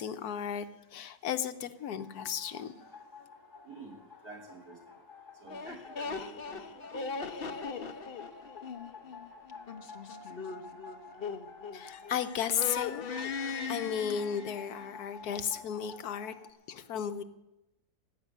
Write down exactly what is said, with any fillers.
art is a different question. Hmm, that's interesting. So, I'm so scared. I guess so. I mean, there are artists who make art from